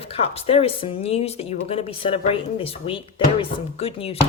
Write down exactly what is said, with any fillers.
Cups, there is some news that you are going to be celebrating this week. There is some good news